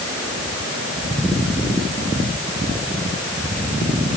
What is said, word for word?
(no speech)